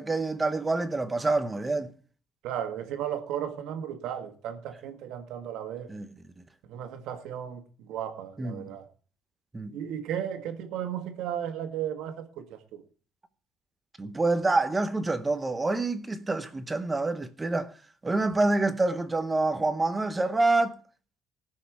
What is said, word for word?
pequeño y tal y cual y te lo pasabas muy bien. Claro, encima los coros suenan brutales, tanta gente cantando a la vez. Sí, sí, sí. Es una sensación guapa, la mm. verdad. Mm. ¿Y, y qué, qué tipo de música es la que más escuchas tú? Pues da, yo escucho todo. Hoy, ¿qué estaba escuchando? A ver, espera. Hoy me parece que estaba escuchando a Juan Manuel Serrat.